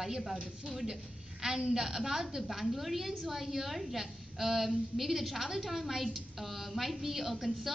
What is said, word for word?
about the food. And uh, about the Bangaloreans who are here, um, maybe the travel time might uh, might be a concern.